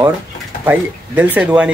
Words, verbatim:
और भाई दिल से दुआ नहीं